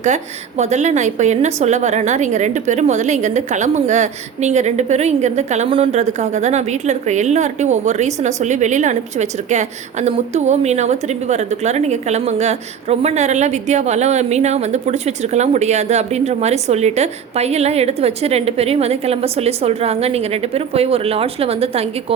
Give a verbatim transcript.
முதல்ல நான் இப்போ என்ன சொல்ல வரேன்னா, நீங்கள் ரெண்டு பேரும் முதல்ல இங்கேருந்து கிளம்புங்க. நீங்கள் ரெண்டு பேரும் இங்கேருந்து கிளம்பணுன்றதுக்காக தான் நான் வீட்டில் இருக்கிற எல்லார்ட்டையும் ஒவ்வொரு ரீசனை சொல்லி வெளியில் அனுப்பிச்சி வச்சுருக்கேன். அந்த முத்துவோ மீனாவோ திரும்பி வர்றதுக்குள்ளார நீங்கள் கிளம்புங்க. ரொம்ப நேரம்லாம் வித்யாவால் மீனாவை வந்து பிடிச்சி வச்சிருக்கலாம் முடியாது அப்படின்ற மாதிரி சொல்லிவிட்டு பையெல்லாம் எடுத்து வச்சு ரெண்டு பேரையும் வந்து கிளம்ப சொல்லி சொல்கிறாங்க. நீங்கள் ரெண்டு பேரும் போய் ஒரு லாட்ஜில் வந்து தங்கிக்கோ.